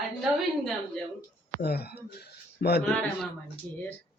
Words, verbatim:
આજ નવીન ગામ જાઉં મારા મામાના ઘેર